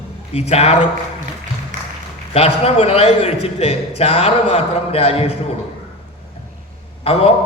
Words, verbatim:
ഈ ചാറ് കഷ്ണം പിണറായി കഴിച്ചിട്ട് ചാറ് മാത്രം രാജേഷിന് കൊടുക്കും. അപ്പോൾ